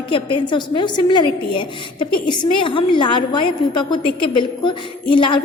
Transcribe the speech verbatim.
के अपीयरेंस उसमें सिमिलरिटी है, जबकि इसमें हम लार्वा या प्यूपा को देख के बिल्कुल ये लार्वा